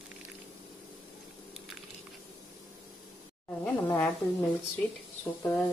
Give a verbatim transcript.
நம்ம apple milk sweet சூப்பராக